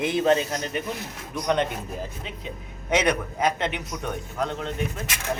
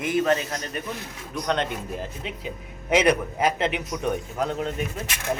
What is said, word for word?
এইবার এখানে দেখুন দুখানা ডিম দেওয়া আছে, দেখছেন? এই দেখুন একটা ডিম ফুটো হয়েছে, ভালো করে দেখবেন। তাহলে